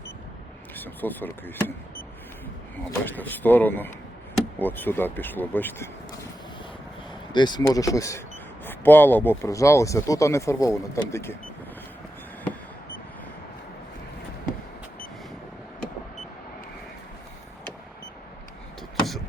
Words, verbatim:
сімсот сорок вісім. Бачите, в сторону. От сюди пішло, бачите. Десь може щось впало або прижалося. Тут не фарбовано, там такі. Тут все